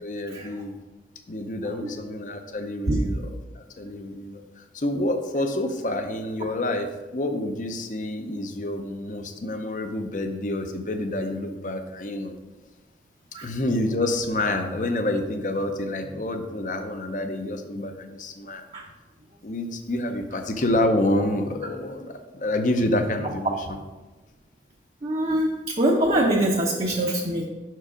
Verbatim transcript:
So yeah, me, me do that with something I actually really love. Actually really love. So what for so far in your life, what would you say is your most memorable birthday, or is a birthday that you look back and you know you just smile whenever you think about it, like all the people that happened on that day, you just look back and you smile. Which do you have a particular one uh, that gives you that kind of emotion? Well, all my birthdays are special to me.